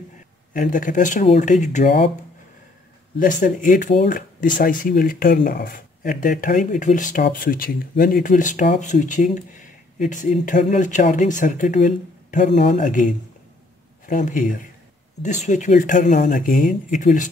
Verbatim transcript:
and the capacitor voltage drop less than eight volt, this I C will turn off. At that time it will stop switching. When it will stop switching, its internal charging circuit will turn on again from here. This switch will turn on again. It will